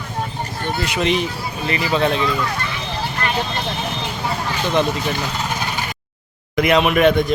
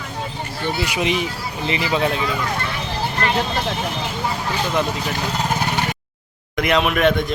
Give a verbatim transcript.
योगेश्वरी लेणी बघायला गेलेलो. चालू तिकडनं. तर या मंडळी आता